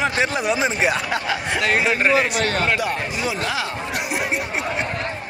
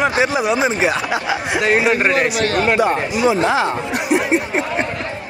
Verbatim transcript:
தெரியல வந்து எனக்கு இன்னொன்னா